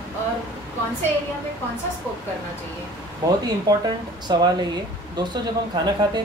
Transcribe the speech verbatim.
और कौन से एरिया में कौन सा स्कोप करना चाहिए? बहुत ही इम्पोर्टेंट सवाल है ये दोस्तों। जब हम खाना खाते हैं